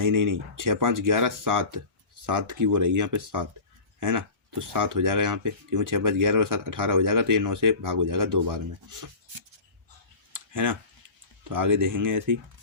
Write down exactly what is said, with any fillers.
नहीं नहीं नहीं छः पाँच ग्यारह सात, सात की वो रही यहाँ पे सात है ना, तो सात हो जाएगा यहाँ पे, क्योंकि छः पाँच ग्यारह और सात अठारह हो जाएगा, तो ये नौ से भाग हो जाएगा दो बार में, है ना। तो आगे देखेंगे ऐसे ही।